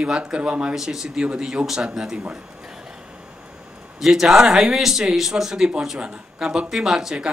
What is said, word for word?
વાત કરવામાં આવે છે સિદ્ધિઓ બધી યોગ સાધનાથી મળે. જે ચાર હાઈવેઝ છે ઈશ્વર સુધી પહોંચવાના, કાં ભક્તિ માર્ગ છે,